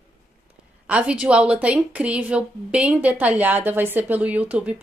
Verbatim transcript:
A videoaula tá incrível, bem detalhada, vai ser pelo YouTube